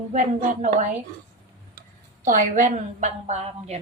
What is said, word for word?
แว่นแว่นเอาไว้ต่อยแว่นบางๆอย่าง